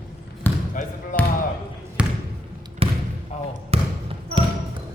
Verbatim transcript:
나이스 블락. 아우.